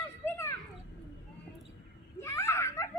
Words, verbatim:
আসবি না